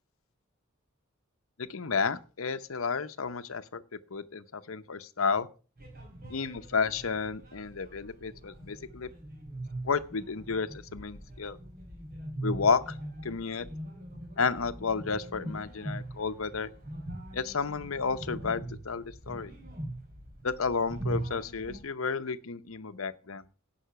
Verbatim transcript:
Looking back, it's hilarious how much effort we put in suffering for style. Emo fashion in the Philippines was basically sport with endurance as a main skill. We walk, commute, hang out while dressed for imaginary cold weather, yet someone may all survive to tell the story. That alone proves how serious we were looking emo back then.